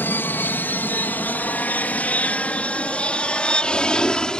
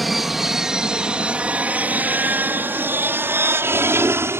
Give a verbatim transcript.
(no speech)